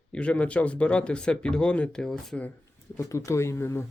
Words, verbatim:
І вже почав збирати, все підгонити. Оце, отут іменно.